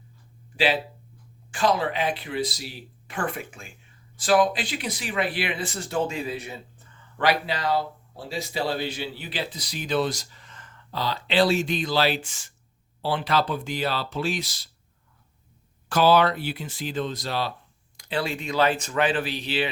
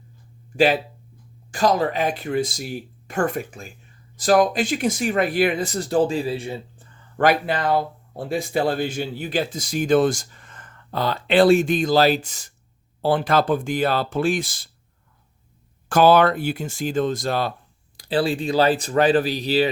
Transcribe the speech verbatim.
that color accuracy perfectly. So as you can see right here, this is Dolby Vision. Right now on this television, you get to see those uh, L E D lights on top of the uh, police car. You can see those uh, L E D lights right over here.